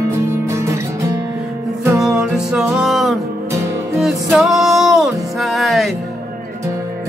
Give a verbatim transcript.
Thought it's on its own side.